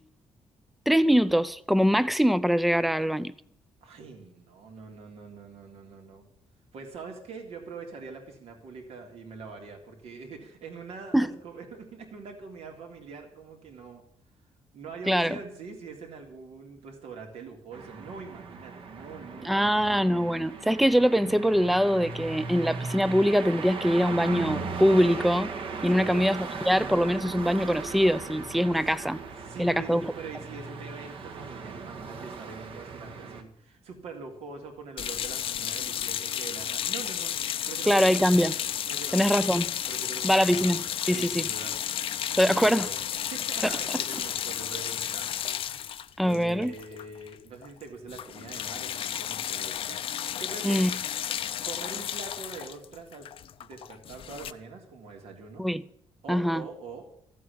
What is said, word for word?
Tres minutos como máximo para llegar al baño. Ay, no, no, no, no, no, no, no, no, no. Pues, ¿sabes qué? Yo aprovecharía la piscina pública y me lavaría, porque en una, co- en una comida familiar como que no, no hay Claro. opción, sí, si es en algún restaurante lujoso. No, imagínate, no, no, no, no. Ah, no, bueno. ¿Sabes qué? Yo lo pensé por el lado de que en la piscina pública tendrías que ir a un baño público y en una comida familiar por lo menos es un baño conocido, si, si es una casa, si es la casa de Sí, un no, pero familiar. ahí sí es un evento familiar, imagínate estar en un restaurante así, súper lujoso, con el olor de la comida delicioso que de la nada. No, no, no, prefiero la Claro, ahí piscina, cambia. prefiero Tenés la piscina, razón. prefiero la Va a la piscina. piscina. Sí, sí, Sí, sin sí. duda, Estoy de sin acuerdo. duda. Tienes mejor pregunta. A ver. Eh, no sé si te gusta la comida de mar o más como cruda. ¿Qué Mm, prefieres? ¿Comer un plato de ostras al despertar todas las mañanas como desayuno? Uy. O, o, Ajá. o